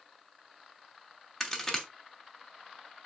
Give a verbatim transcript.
(no speech)